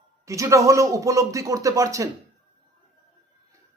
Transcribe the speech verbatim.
কিছুটা হলেও উপলব্ধি করতে পারছেন?